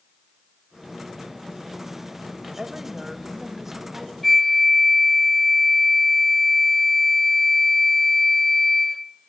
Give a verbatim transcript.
Every nerd with a mystical